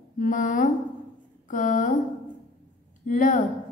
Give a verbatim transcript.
म क ल